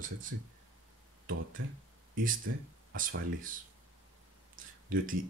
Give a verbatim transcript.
έτσι, τότε είστε ασφαλείς. Διότι